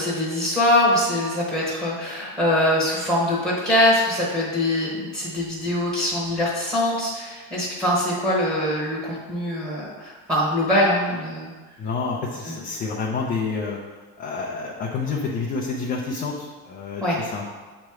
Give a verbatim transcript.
C'est des histoires, ou c'est, ça peut être euh, sous forme de podcast, ou ça peut être des, c'est des vidéos qui sont divertissantes. Est-ce que, enfin, c'est quoi le, le contenu euh, enfin, global hein, de... Non, en fait, c'est, c'est vraiment des... Euh, euh, comme dit, on fait des vidéos assez divertissantes. Euh, ouais. C'est ça.